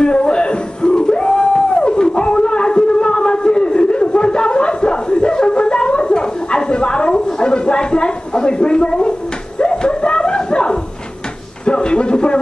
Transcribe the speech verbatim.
I was blackjack, I was bingo. This is that awesome. Tell me, what's your favorite?